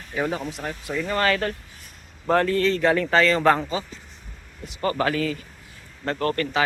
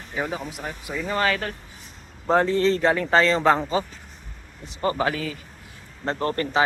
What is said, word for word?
Eh wala, kamusta kayo? So yun nga mga idol, bali galing tayo ng bangko. Yes po, bali nag-open tayo